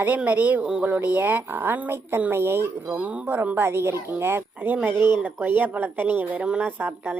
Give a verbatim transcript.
அதே மாதிரி உங்களுடைய ஆண்மைத்தன்மையை ரொம்ப ரொம்ப அதிகரிக்குங்க. அதே மாதிரி இந்த கொய்யா பழத்தை நீங்கள் வெறுமனா சாப்பிட்டாலும்